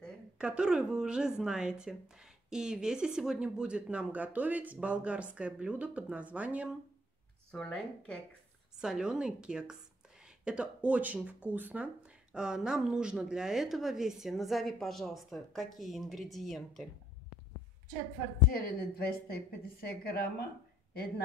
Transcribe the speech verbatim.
которую вы уже знаете. И Веся сегодня будет нам готовить болгарское блюдо под названием солен кекс. Соленый кекс. Это очень вкусно. Нам нужно для этого, Веся, назови, пожалуйста, какие ингредиенты. Четверть сирены двести пятьдесят грамм, одна